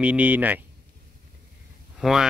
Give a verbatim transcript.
mini này, hoa